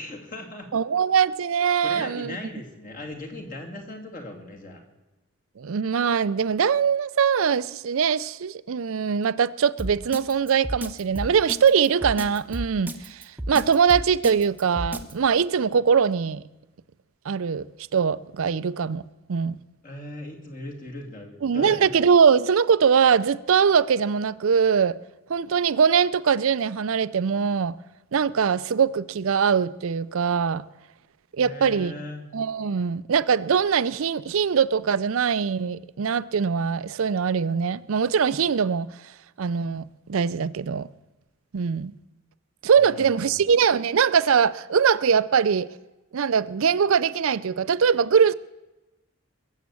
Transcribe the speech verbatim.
友達それはいね、ないですね。あ、で、逆に旦那さんとかかもね、じゃあ。うん、まあ、でも旦那さん、しね、しうん、またちょっと別の存在かもしれない。まあ、でも一人いるかな。うん。まあ友達というか、まあいつも心にある人がいるかも。うん。えー、いつもいる人いるんだ。なんだけ誰？ど、その子とはずっと会うわけじゃもなく、本当にごねんとかじゅうねん離れても、なんかすごく気が合うというか、やっぱり、えうん、なんかどんなに頻頻度とかじゃないなっていうのは、そういうのあるよね。まあもちろん頻度も、あの、大事だけど、うん。そういうのってでも不思議だよね。なんかさ、うまくやっぱり、なんだ、言語化できないというか、例えばグル